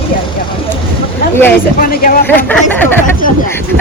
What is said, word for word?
Iya, iya. Paano jawa?